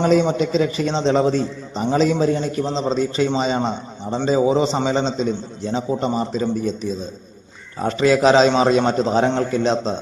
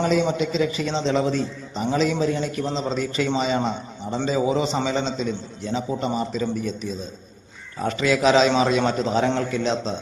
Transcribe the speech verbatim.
തങ്ങളെയും ഒറ്റയ്ക്ക് രക്ഷിക്കുന്ന ദളപതി തങ്ങളെയും പരിഗണിക്കുമെന്ന പ്രതീക്ഷയുമായാണ് നടന്റെ ഓരോ സമ്മേളനത്തിലും ജനക്കൂട്ടം ആർത്തിരമ്പി എത്തിയത്. രാഷ്ട്രീയക്കാരായി മാറിയ മറ്റു താരങ്ങൾക്കില്ലാത്ത